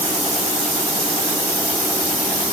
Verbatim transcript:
(no speech)